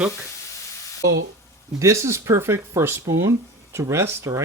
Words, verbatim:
cook. So this is perfect for a spoon to rest, all right?